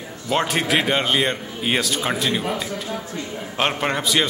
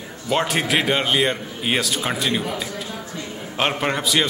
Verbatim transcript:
what he did earlier, he has to continue with it. Or perhaps he has